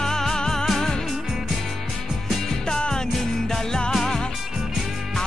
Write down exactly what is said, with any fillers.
Tanging dala